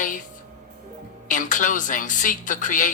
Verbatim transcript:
Faith. In closing, seek the Creator.